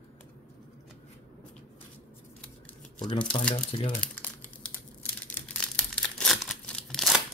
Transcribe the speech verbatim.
We're gonna find out together.